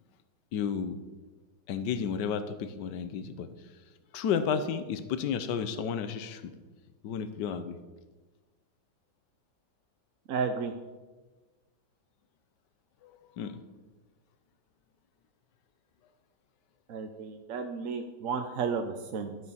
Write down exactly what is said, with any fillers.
you engage in whatever topic you want to engage in. But true empathy is putting yourself in someone else's shoe, even if you don't agree. I agree. Hmm. I agree. That makes one hell of a sense.